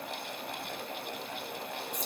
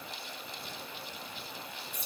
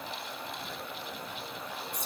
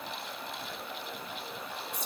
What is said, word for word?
(no speech)